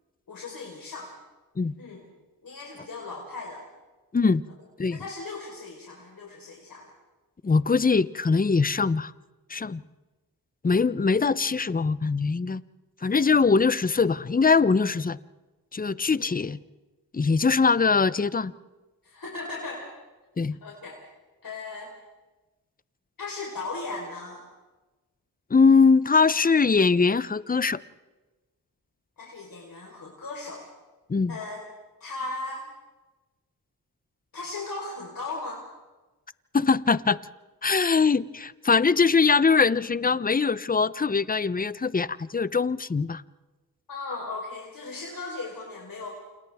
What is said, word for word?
五十岁以上。嗯嗯，应该是比较老派的。嗯，对，那他是六十岁以上还是六十岁以下的？我估计可能也上吧，上没没到七十吧，我感觉应该，反正就是五六十岁吧，应该五六十岁，就具体也就是那个阶段。对，OK，呃，他是导演吗？嗯，他是演员和歌手。他是演员和歌手。呃，嗯，他他身高很高吗？反正就是亚洲人的身高没有说特别高，也没有特别矮，就是中平吧。哦，OK，就是身高这一方面没有